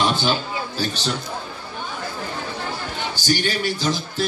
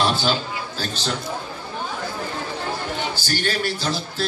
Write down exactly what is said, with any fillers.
आप साहब, thank you sir. सीने में धड़कते